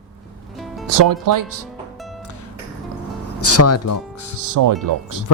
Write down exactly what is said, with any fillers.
Side plates? Side locks. Side locks.